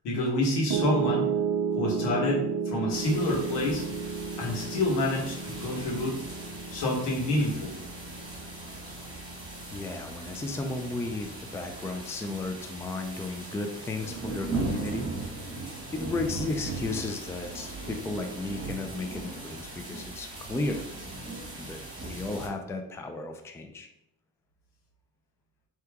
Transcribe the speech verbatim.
because we see someone who started from a similar place and still managed to contribute something meaningful. Yeah, when I see someone with a background similar to mine doing good things for their community, it breaks the excuses that people like me cannot make a difference because it's clear that we all have that power of change.